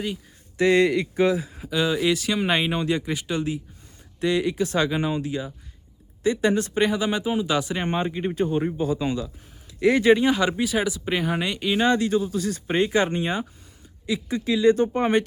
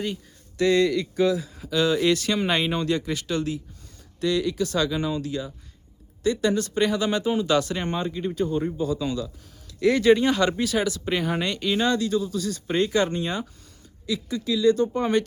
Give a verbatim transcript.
ਜੀ ਤੇ ਇੱਕ ਏਸੀਅਮ ਨਾइन ਆਉਂਦੀ ਆ ਕ੍ਰਿਸਟਲ ਦੀ ਤੇ ਇੱਕ ਸਗਨ ਆਉਂਦੀ ਆ ਤੇ ਤਿੰਨ ਸਪਰੇਹਾਂ ਦਾ ਮੈਂ ਤੁਹਾਨੂੰ ਦੱਸ ਰਿਹਾ। ਮਾਰਕੀਟ ਵਿੱਚ ਹੋਰ ਵੀ ਬਹੁਤ ਆਉਂਦਾ। ਇਹ ਜਿਹੜੀਆਂ ਹਰਬੀਸਾਈਡ ਸਪਰੇਹਾਂ ਨੇ ਇਹਨਾਂ ਦੀ ਜਦੋਂ ਤੁਸੀਂ ਸਪਰੇਅ ਕਰਨੀ ਆ ਇੱਕ ਕਿੱਲੇ ਤੋਂ ਭਾਵੇਂ